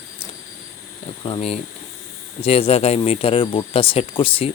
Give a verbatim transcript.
এখন আমি যে জায়গায় মিটারের বোর্ডটা সেট করছি